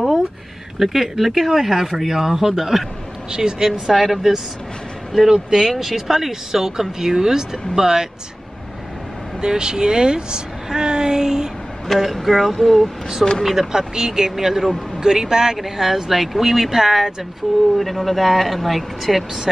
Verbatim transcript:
Oh, look at look at how I have her, y'all. Hold up. She's inside of this little thing. She's probably so confused, but there she is. Hi. The girl who sold me the puppy gave me a little goodie bag, and it has like wee wee pads and food and all of that, and like tips